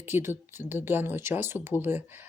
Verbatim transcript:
які до, до даного часу були